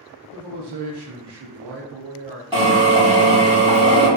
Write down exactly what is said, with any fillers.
Civilization should wipe away our